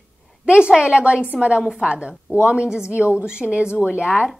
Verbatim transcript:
Deixa ele agora em cima da almofada. O homem desviou do chinês o olhar